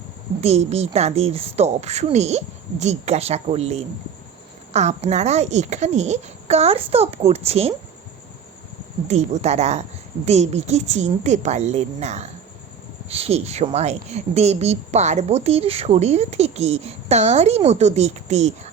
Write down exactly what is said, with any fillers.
দেবী তাঁদের স্তব শুনে জিজ্ঞাসা করলেন, আপনারা এখানে কার স্তব করছেন? দেবতারা দেবীকে চিনতে পারলেন না। সেই সময় দেবী পার্বতীর শরীর থেকে তাঁরই মতো দেখতে